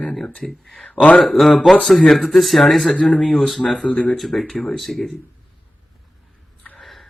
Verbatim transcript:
ਨੇ ਉੱਥੇ। ਔਰ ਬਹੁਤ ਸੁਹਿਰਦ ਤੇ ਸਿਆਣੇ ਸੱਜਣ ਵੀ ਉਸ ਮਹਿਫਿਲ ਦੇ ਵਿੱਚ ਬੈਠੇ ਹੋਏ ਸੀਗੇ ਜੀ।